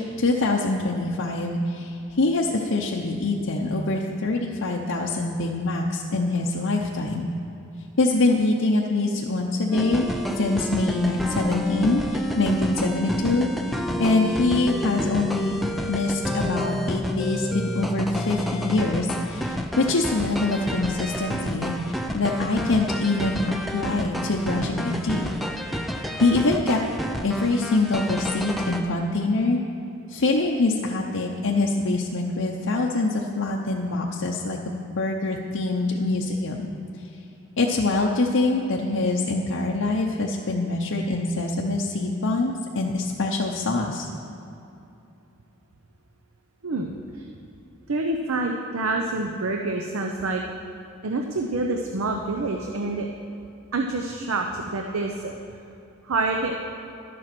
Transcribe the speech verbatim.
two thousand twenty-five, he has officially eaten over thirty-five thousand Big Macs in his lifetime. He's been eating at least once a day since May seventeenth, nineteen seventy-two, and he has only missed about eight days in over fifty years, which is a level of consistency that I can't even apply to brushing my teeth. He even kept every single receipt and container, filling his attic and his basement with thousands of flattened boxes like a burger-themed museum. It's wild to think that his entire life has been measured in sesame seed buns and special sauce. Hmm, thirty-five thousand burgers sounds like enough to build a small village, and I'm just shocked that this hard